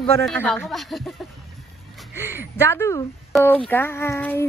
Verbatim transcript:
जादू तो गाइस